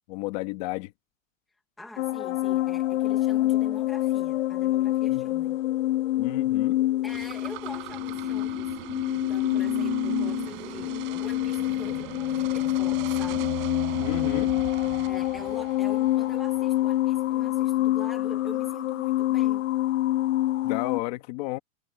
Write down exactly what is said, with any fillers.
uma modalidade. Ah, sim, sim. É, é que eles chamam de demografia. A demografia shonen. Uhum. É, eu gosto de alguns shonens. Então, por exemplo, eu gosto de One Piece de default, sabe? Uhum. É, é, o, é o, quando eu assisto One Piece, como eu assisto dublado, eu me sinto muito bem. Da hora, que bom.